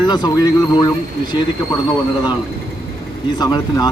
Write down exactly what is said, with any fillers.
എല്ലാ സൗകര്യങ്ങൾ പോലും നിഷേധിക്കപ്പെടുന്നു എന്നുള്ളതാണ് ഈ സമരത്തിന്